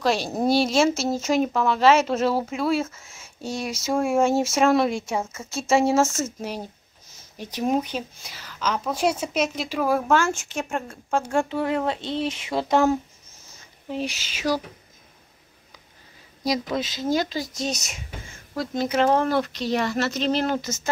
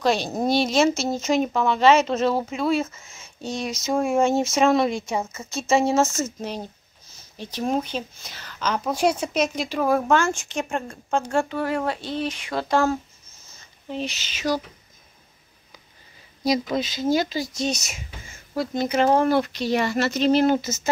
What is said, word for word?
Ни ленты, ничего не помогает, уже луплю их, и все, и они все равно летят. Какие-то они ненасытные, эти мухи. А, получается, пять литровых баночек я подготовила, и еще там, еще, нет, больше нету здесь. Вот в микроволновке я на три минуты ставлю.